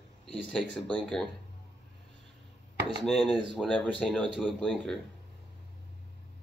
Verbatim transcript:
He just takes a blinker. This man is will never say no to a blinker.